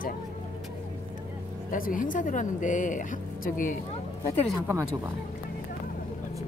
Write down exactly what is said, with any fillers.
자, 나중에 행사 들어왔는데 하, 저기 배터리 잠깐만 줘봐.